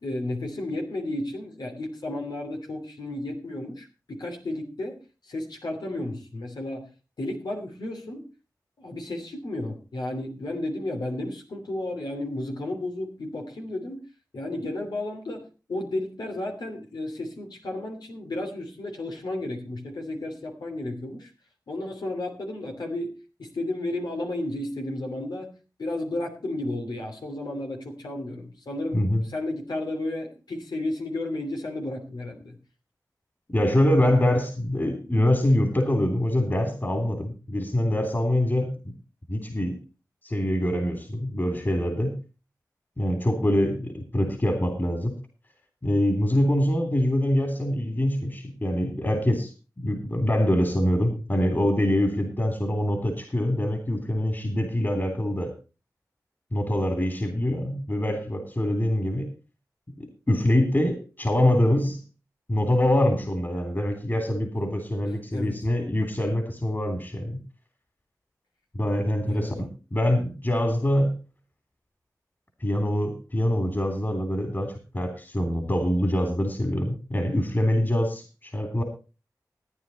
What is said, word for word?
e, nefesim yetmediği için, yani ilk zamanlarda çoğu kişinin yetmiyormuş. Birkaç delikte ses çıkartamıyormuşsun. Mesela delik var, üflüyorsun. Abi ses çıkmıyor. Yani ben dedim ya, bende mi sıkıntı var? Yani mızıka mı bozuk? Bir bakayım dedim. Yani genel bağlamda o delikler zaten e, sesini çıkarman için biraz üstünde çalışman gerekiyormuş. Nefes egzersizi yapman gerekiyormuş. Ondan sonra rahatladım da tabii istediğim verimi alamayınca istediğim zaman da biraz bıraktım gibi oldu ya. Son zamanlarda çok çalmıyorum. Hı Sanırım hı. sen de gitarda böyle pik seviyesini görmeyince sen de bıraktın herhalde. Ya şöyle, ben ders, e, üniversitede yurtta kalıyordum. O yüzden ders de almadım. Birisinden ders almayınca hiçbir seviye göremiyorsun böyle şeylerde. Yani çok böyle pratik yapmak lazım. E, müzik konusunda tecrübelerim gerçekten ilginçmiş. Yani herkes, ben de öyle sanıyordum. Hani o deliğe üfledikten sonra o nota çıkıyor. Demek ki üflemenin şiddetiyle alakalı da notalar değişebiliyor. Ve belki bak söylediğin gibi üfleyip de çalamadığımız nota da varmış onda yani. Demek ki gerçekten bir profesyonellik Evet. seviyesine yükselme kısmı varmış yani. Gayet enteresan. Ben cazda Piyanolu, piyanolu cazlarla böyle daha çok perküsyonlu, davullu cazları seviyorum. Yani üflemeli caz şarkılar